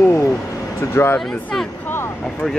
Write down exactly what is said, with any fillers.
Cool to drive what in the city. What is that called? I forget.